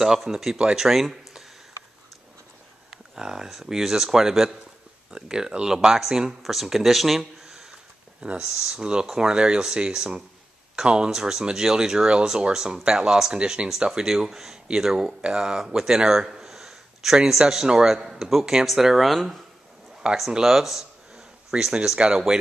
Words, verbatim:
myself and the people I train. Uh, we use this quite a bit. Get a little boxing for some conditioning. In this little corner there you'll see some cones for some agility drills or some fat loss conditioning stuff we do either uh, within our training session or at the boot camps that I run. Boxing gloves. Recently just got a weighted